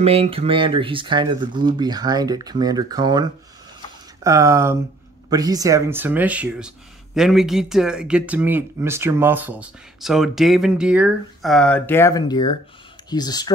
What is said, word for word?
main commander, he's kind of the glue behind it, Commander Cone. Um, but he's having some issues. Then we get to get to meet Mister Muscles. So Davendier, uh, Davendier, he's a strong